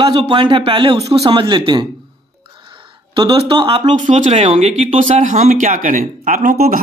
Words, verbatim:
जो पॉइंट है पहले उसको समझ लेते हैं। तो दोस्तों आप लोग सोच रहे होंगे कि तो सर हम क्या करें, आप लोगों को